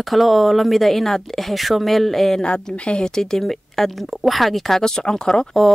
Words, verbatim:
kale oo lamida inaad hesho meel aad maxay heetay aad waxaagi kaaga socon karo oo